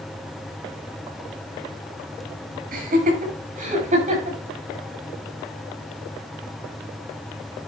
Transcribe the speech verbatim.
(no speech)